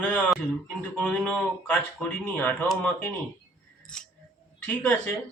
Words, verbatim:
কিন্তু কোনোদিনও কাজ করিনি, আঠাও মাখিনি। ঠিক আছে।